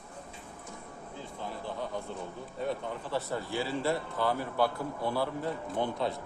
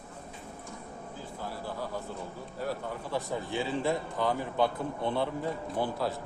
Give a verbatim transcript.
Bir tane daha hazır oldu. Evet arkadaşlar, yerinde tamir, bakım, onarım ve montaj.